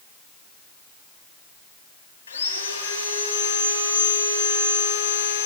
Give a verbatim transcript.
(no speech)